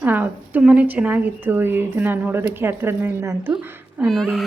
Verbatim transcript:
ತುಂಬಾ ಚೆನ್ನಾಗಿತ್ತು ಇದನ್ನು ನೋಡೋದಕ್ಕೆ ಹತ್ರದಿಂದ ಅಂತೂ ನೋಡಿ.